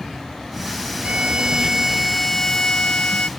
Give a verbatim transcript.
(no speech)